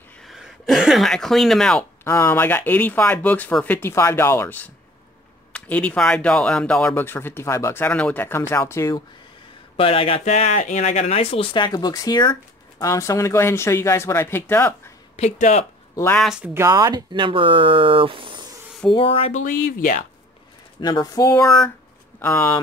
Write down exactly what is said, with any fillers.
I cleaned them out. Um, I got eighty-five books for fifty-five dollars. eighty-five dollar um, dollar books for fifty-five bucks. I don't know what that comes out to. But I got that, and I got a nice little stack of books here. Um, so I'm going to go ahead and show you guys what I picked up. Picked up Last God, number four, I believe. Yeah. Number four. Um,